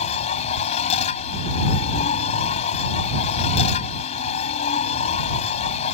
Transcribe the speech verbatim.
(no speech)